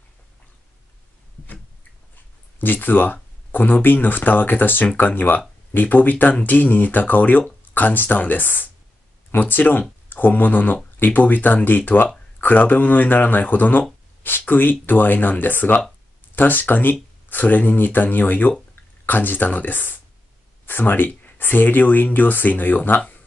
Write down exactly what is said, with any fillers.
実は、この瓶の蓋を開けた瞬間には、リポビタン D に似た香りを感じたのです。もちろん、本物のリポビタン D とは比べ物にならないほどの低い度合いなんですが、確かにそれに似た匂いを感じたのです。つまり、清涼飲料水のような